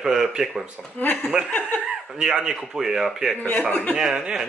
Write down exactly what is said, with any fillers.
Piekłem sam. Ja nie kupuję, ja piekę nie. sam. Nie, nie.